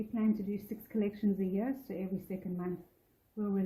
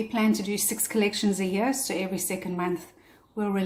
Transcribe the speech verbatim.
We plan to do six collections a year, so every second month we'll release